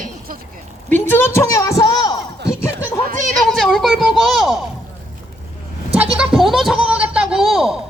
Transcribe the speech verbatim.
민주노총에 와서 피켓된 허진이 동지 얼굴 보고 자기가 번호 적어가겠다고